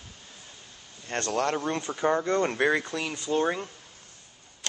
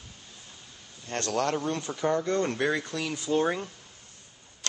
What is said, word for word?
It has a lot of room for cargo and very clean flooring.